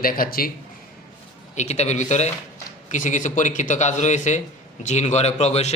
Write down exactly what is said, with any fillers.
দেখাচ্ছি এই কিতাবের ভিতরে কিছু কিছু পরীক্ষিত কাজ রয়েছে জিন ঘরে প্রবেশে